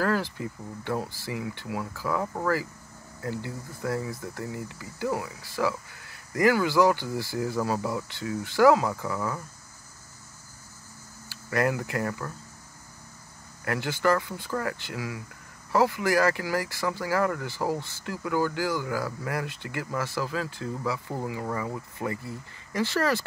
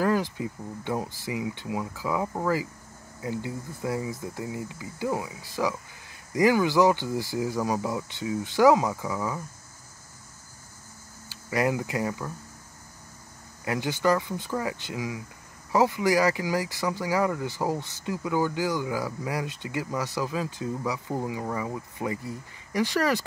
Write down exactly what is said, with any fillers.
Insurance people don't seem to want to cooperate and do the things that they need to be doing. So the end result of this is I'm about to sell my car and the camper and just start from scratch, and hopefully I can make something out of this whole stupid ordeal that I've managed to get myself into by fooling around with flaky insurance